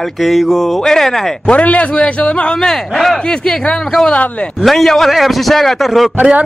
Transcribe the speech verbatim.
halkaygu erenahay war lees weeshado ma xume kiiskii ikraan ma ka wada hadleen lan ya wada eebsi sheega ta roog